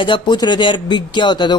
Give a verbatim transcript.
ऐसा पूछ रहे थे यार बिग क्या होता है, तो